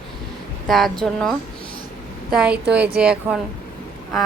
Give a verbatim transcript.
তার জন্য। তাই তো এই যে এখন